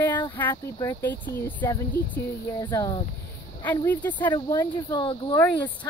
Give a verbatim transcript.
Happy birthday to you, seventy-two years old. And we've just had a wonderful, glorious time.